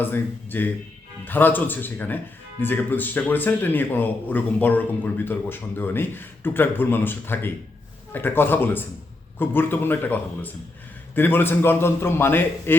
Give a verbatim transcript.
রাজনৈতিক যে ধারা চলছে সেখানে নিজেকে প্রতিষ্ঠা করেছেন, এটা নিয়ে কোনো ওরকম বড় রকম কোনো বিতর্ক সন্দেহ নেই। টুকটাক ভুল মানুষের থাকেই। একটা কথা বলেছেন, খুব গুরুত্বপূর্ণ একটা কথা বলেছেন। তিনি বলেছেন গণতন্ত্র মানে